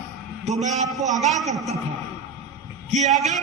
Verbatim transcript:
तो मैं आपको आगाह करता था कि अगर